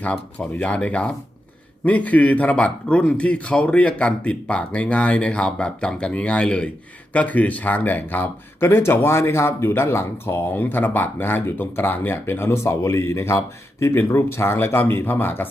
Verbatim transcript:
ครับขออนุญาตนะครับนี่คือธนบัตรรุ่นที่เขาเรียกกันติดปากง่ายๆนะครับแบบจำกันง่ายๆเลยก็คือช้างแดงครับก็เนื่องจากว่านะครับอยู่ด้านหลังของธนบัตรนะฮะอยู่ตรงกลางเนี่ยเป็นอนุสาวรีย์นะครับที่เป็นรูปช้างแล้วก็มีพระมหากษัตริย์